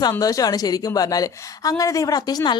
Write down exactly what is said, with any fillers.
സന്തോഷമാണ് ശരിക്കും പറഞ്ഞാൽ. അങ്ങനെ ഇവിടെ അത്യാവശ്യം നല്ല